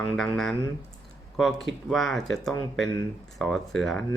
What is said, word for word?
ดังนั้นก็คิดว่าจะต้องเป็นสอเสือ